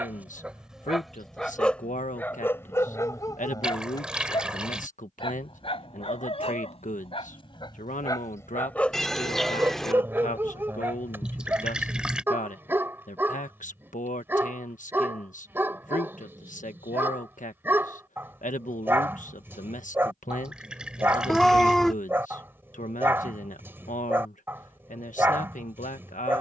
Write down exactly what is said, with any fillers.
Ferns, fruit of the saguaro cactus, edible roots of the mescal plant, and other trade goods. Geronimo dropped the steel-capsuled pouch of gold into the dust and forgot it. Their packs bore tanned skins, fruit of the saguaro cactus, edible roots of the mescal plant, and other trade goods. They were mounted and armed, and their snapping black eyes